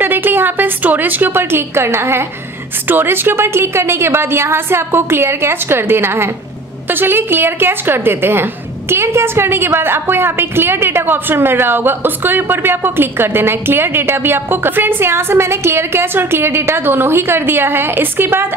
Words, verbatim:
Directly यहाँ पे storage के ऊपर क्लिक करना है। स्टोरेज के ऊपर क्लिक करने के बाद यहाँ से आपको क्लियर कैश कर देना है। तो चलिए क्लियर कैश कर देते हैं। क्लियर कैश करने के बाद आपको यहाँ पे क्लियर डेटा का ऑप्शन मिल रहा होगा, उसके ऊपर भी आपको क्लिक कर देना है। क्लियर डेटा भी आपको फ्रेंड्स यहाँ से मैंने क्लियर कैश और क्लियर डेटा दोनों ही कर दिया है। इसके बाद